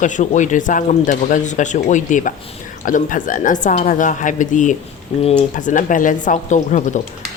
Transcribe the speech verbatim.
कशु ओइद्रे चांगमदबगजु कशु ओइदेबा अदुम फजना चारागा हाइबदी फजना balance out तौग्रबदो